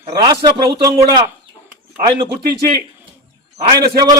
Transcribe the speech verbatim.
రాష్ట్ర ప్రభుత్వం కూడా ఆయన్ను గుర్తించి ఆయన సేవలు